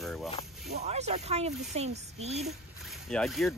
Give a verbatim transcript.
very well. Well, ours are kind of the same speed. Yeah, I geared